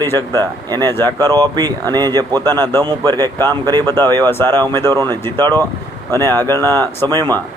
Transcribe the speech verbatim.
કરી શકતા એને જાકારો આપી અને જે પોતાના દમ ઉપર કંઈક કામ કરી બતાવે એવા સારા ઉમેદવારોને જીતાડો અને આગળના સમયમાં